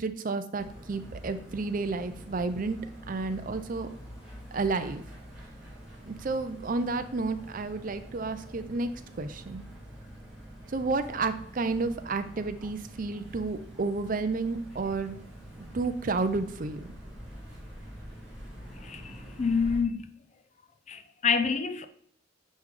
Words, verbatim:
secret sauce that keep everyday life vibrant and also alive. So on that note, I would like to ask you the next question. So what act, kind of activities feel too overwhelming or too crowded for you? Mm, I believe